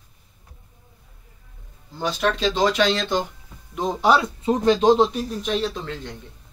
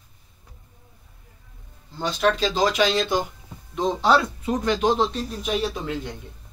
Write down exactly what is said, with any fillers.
Mustard के दो चाहिए तो दो, हर सूट में दो दो तीन तीन चाहिए तो मिल जाएंगे।